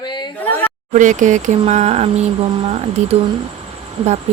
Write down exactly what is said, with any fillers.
একে একে মা, আমি, বোম্মা, দিদুন, বাপি